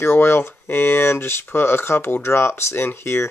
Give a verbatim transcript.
your oil and just put a couple drops in here.